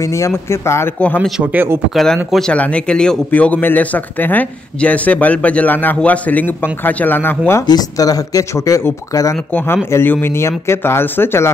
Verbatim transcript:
Aluminium के तार को हम छोटे उपकरण को चलाने के लिए उपयोग में ले सकते हैं, जैसे बल्ब जलाना हुआ, सीलिंग पंखा चलाना हुआ। इस तरह के छोटे उपकरण को हम एल्युमिनियम के तार से चला